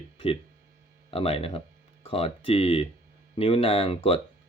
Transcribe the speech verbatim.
ผิดเอาใหม่นะครับคอร์ด G นิ้วนางกด